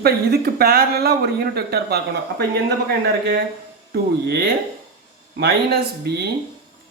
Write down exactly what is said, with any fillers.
இப்போ இதுக்கு பேரலலாக ஒரு யூனிட் வெக்டார் பார்க்கணும். அப்போ இங்கே எந்த பக்கம் என்ன இருக்குது? டூ ஏ மைனஸ் பி